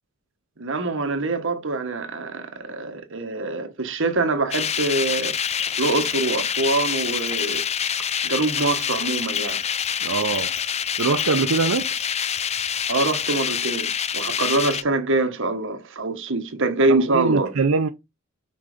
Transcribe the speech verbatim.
لا، ما هو انا ليا برضو يعني آه، آه، في الشتاء انا بحب آه، الاقصر واسوان وجنوب مصر عموما يعني. اه، رحت قبل كده هناك؟ اه، رحت مرتين وهكررها السنه الجايه ان شاء الله، او الس- الشتاء الجاي ان طب شاء ايه، ما الله. تكلمني